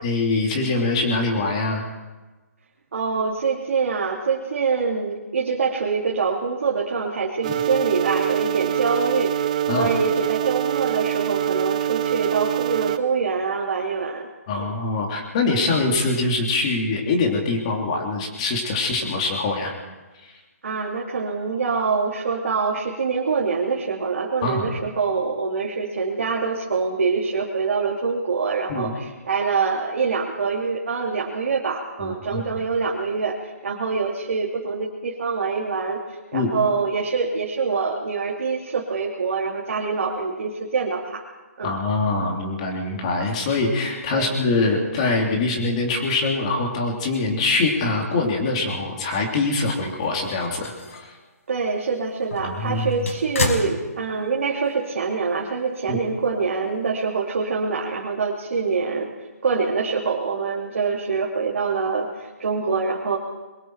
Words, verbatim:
你最近有没有去哪里玩呀？哦，最近啊，最近一直在处于一个找工作的状态，其实心里吧有一点焦虑，所以一嗯。直在周末的时候可能出去到附近的公园啊玩一玩。哦，那你上一次就是去远一点的地方玩的是是是什么时候呀？啊，那可能要说到是今年过年的时候了。过年的时啊。候，我们是全家都从比利时回到了中国，然后嗯。待了一两个月呃两个月吧，嗯，整嗯嗯。整有两个月。然后有去不同的地方玩一玩，然嗯。后也是也是我女儿第一次回国，然后家里老人第一次见到她，嗯。啊，明白明白。所以他对。是在比利时那边出生，然后到今年去啊，过年的时候才第一次回国，是这样子？对，是的是的，她是哦。去嗯，应该说是前年了，她是前嗯。年过年的时候出生的，然后到去年过年的时候，我们这是回到了中国，然后